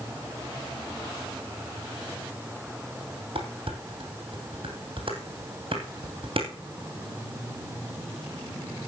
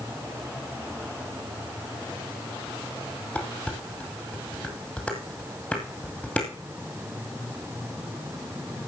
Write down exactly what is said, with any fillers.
(no speech)